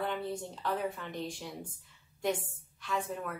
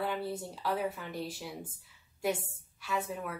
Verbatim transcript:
Now that I'm using other foundations, this has been working